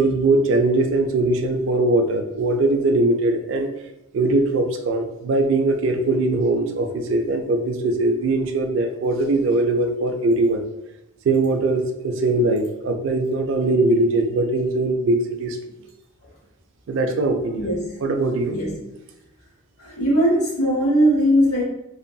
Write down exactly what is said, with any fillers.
both challenges and solutions for water. Water is limited and every drops count. By being a careful in homes, offices, and public spaces, we ensure that water is available for everyone. Save water, save life applies not only in villages but in some big cities too. So that's my opinion. Yes. What about you? Yes. Even small things like